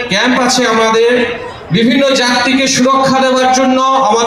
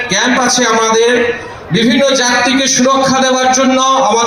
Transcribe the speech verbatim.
Camp আছে আমাদের বিভিন্ন যাত্রীকে সুরক্ষা দেওয়ার জন্য।